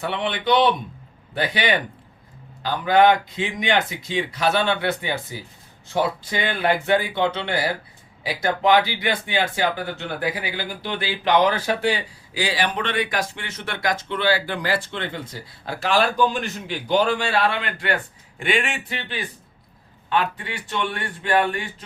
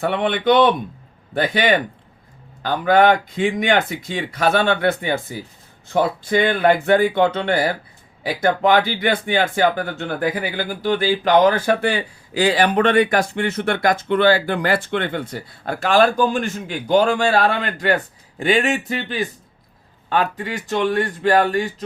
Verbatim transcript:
সালাম আলাইকুম। দেখেন আমরা ক্ষীর নিয়ে আসছি, ক্ষীর খাজানা ড্রেস নিয়ে আসছি, সবচেয়ে লাক্সারি কটনের একটা পার্টি ড্রেস নিয়ে আসছি আপনাদের জন্য। দেখেন এগুলো কিন্তু এই ফ্লাওয়ারের সাথে এই এমব্রয়ডারি কাশ্মীরি সুতার কাজ করে একদম ম্যাচ করে ফেলছে। আর কালার কম্বিনেশন কি, গরমের আরামের ড্রেস, রেডি থ্রি পিস, আটত্রিশ চল্লিশ বিয়াল্লিশ